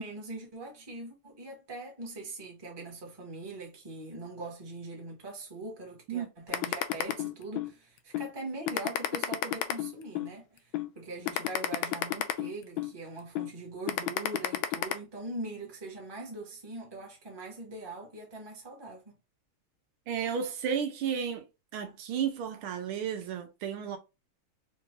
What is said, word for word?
menos enjoativo e até, não sei se tem alguém na sua família que não gosta de ingerir muito açúcar ou que tem até um diabetes e tudo, fica até melhor para o pessoal poder consumir, né? Porque a gente vai usar já a manteiga, que é uma fonte de gordura e tudo, então um milho que seja mais docinho, eu acho que é mais ideal e até mais saudável. É, eu sei que em- aqui em Fortaleza tem um